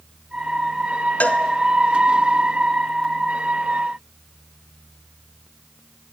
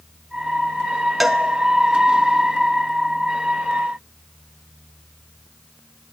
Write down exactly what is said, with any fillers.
(no speech)